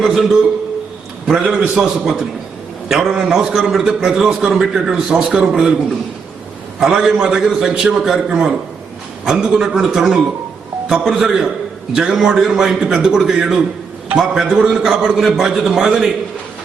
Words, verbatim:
Percent ప్రజల విశ్వాసపాత్రులు. ఎవరైనా నమస్కారం పెడితే ప్రతి నమస్కారం పెట్టేటువంటి సంస్కారం ప్రజలకు ఉంటుంది. అలాగే మా దగ్గర సంక్షేమ కార్యక్రమాలు అందుకున్నటువంటి తరుణంలో తప్పనిసరిగా జగన్మోహన్ రెడ్డి గారు మా ఇంటి పెద్ద కొడుకు అయ్యాడు, మా పెద్ద కొడుకుని కాపాడుకునే బాధ్యత మాదని